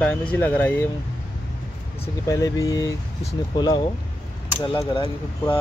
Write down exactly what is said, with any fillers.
damage ही लग रहा है ये, जैसे कि पहले भी किसी ने खोला हो, ऐसा लग रहा है कि पूरा